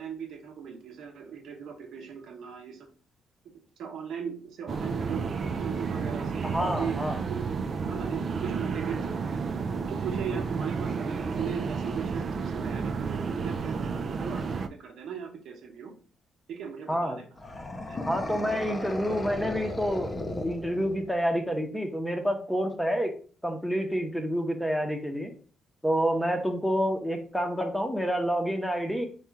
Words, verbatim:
Online भी देखने को मिलती है, जैसे इंटरव्यू का प्रिपरेशन करना, ये सब अच्छा ऑनलाइन से ऑनलाइन। हाँ हाँ तो मुझे यार तुम्हारे पास ऐसी कुछ कर देना या फिर कैसे भी हो, ठीक है, मुझे बता दे। हाँ तो मैं इंटरव्यू, मैंने भी तो इंटरव्यू की तैयारी करी थी, तो मेरे पास कोर्स है कंप्लीट इंटरव्यू की तैयारी के लिए। तो मैं तुमको एक काम करता हूँ, मेरा लॉगिन आईडी